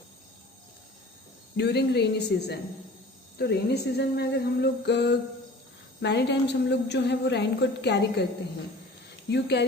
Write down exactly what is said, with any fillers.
During rainy season, तो rainy season में अगर हम लोग मैनी टाइम्स हम लोग जो है वो रेन कोट कैरी करते हैं। You carry